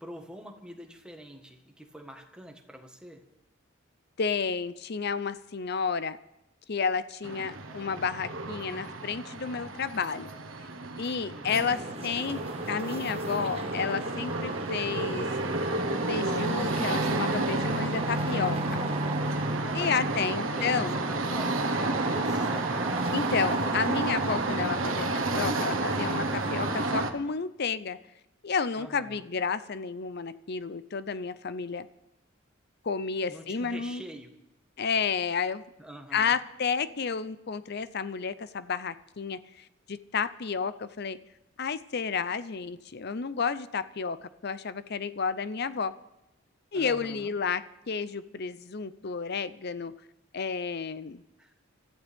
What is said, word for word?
provou uma comida diferente e que foi marcante pra você? Tem, tinha uma senhora que ela tinha uma barraquinha na frente do meu trabalho. E ela sempre a minha avó, ela sempre fez um beiju, que ela chamava beiju, mas é tapioca. E até então então, a minha avó quando ela fazia tapioca, ela fazia uma tapioca só com manteiga. E eu nunca vi Aham. graça nenhuma naquilo, e toda a minha família comia Não assim, tinha um mas não recheio. é, aí eu Aham. até que eu encontrei essa mulher com essa barraquinha de tapioca, eu falei: "Ai, será gente? Eu não gosto de tapioca", porque eu achava que era igual a da minha avó. E eu li Aham. lá queijo, presunto, orégano, eh